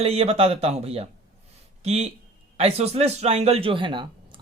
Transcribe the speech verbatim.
ये बता देता हूं भैया कि आइसोसेलेस ट्राइंगल जो है ना,